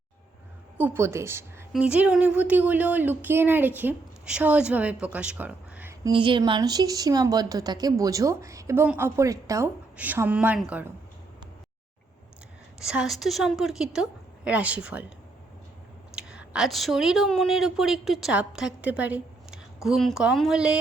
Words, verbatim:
উপদেশ: নিজের অনুভূতিগুলো লুকিয়ে না রেখে সহজভাবে প্রকাশ করো। নিজের মানসিক সীমাবদ্ধতাকে বোঝো এবং অপরেরটাও সম্মান করো। স্বাস্থ্য সম্পর্কিত রাশিফল। আজ শরীর ও মনের উপর একটু চাপ থাকতে পারে। ঘুম কম হলে